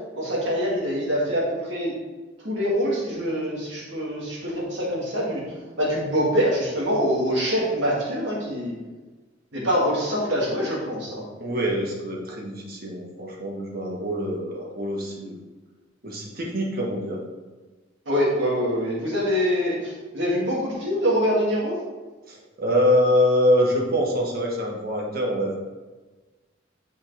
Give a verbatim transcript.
dans sa carrière, il a il a fait à peu près tous les rôles, si je si je peux si je peux dire ça comme ça, du bah, du beau-père justement au au chef mafieux, hein, qui n'est pas un rôle simple à jouer, je pense, hein. Ouais, ça doit être très difficile, hein, franchement, de jouer un rôle, heu, un rôle aussi, aussi technique, comme on dirait. Ouais, ouais, ouais, ouais. Vous avez vous avez vu beaucoup de films de Robert De Niro? Heu, je pense, hein, c'est vrai que c'est un grand acteur, ouais.